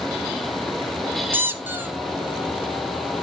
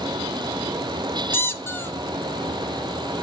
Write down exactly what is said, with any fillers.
(no speech)